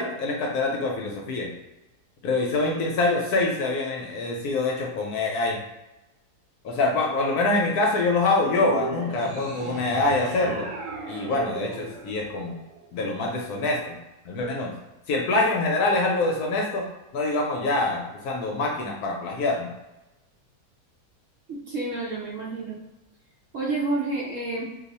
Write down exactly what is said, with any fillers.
Él es catedrático de filosofía. Revisó veinte ensayos, seis habían eh, sido hechos con A I. O sea, por, por lo menos en mi caso yo los hago yo, ¿va? Nunca pongo una A I a hacerlo. Y bueno, de hecho sí es como de lo más deshonesto, al menos. Si el plagio en general es algo deshonesto, no digamos ya usando máquinas para plagiar, ¿no? Sí, no, yo me imagino. Oye, Jorge, eh,